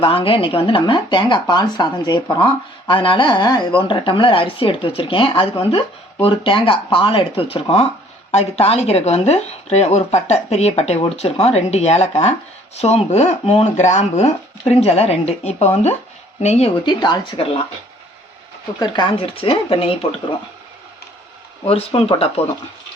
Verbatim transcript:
வாங்க இன்றைக்கி வந்து நம்ம தேங்காய் பால் சாதம் செய்ய போகிறோம். அதனால் ஒன்றரை டம்ளர் அரிசி எடுத்து வச்சுருக்கேன். அதுக்கு வந்து ஒரு தேங்காய் பால் எடுத்து வச்சுருக்கோம். அதுக்கு தாளிக்கிறதுக்கு வந்து ஒரு பட்டை, பெரிய பட்டை ஒடிச்சிருக்கோம், ரெண்டு ஏலக்காய், சோம்பு, மூணு கிராம்பு, பிரிஞ்சலை ரெண்டு. இப்போ வந்து நெய்யை ஊற்றி தாளிச்சுக்கிடலாம். குக்கர் காஞ்சிருச்சு. இப்போ நெய் போட்டுக்கிறோம். ஒரு ஸ்பூன் போட்டால் போதும்.